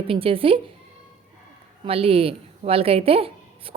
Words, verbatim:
చూపించేసి మళ్ళీ వాళ్ళకైతే